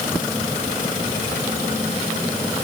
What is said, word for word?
(no speech)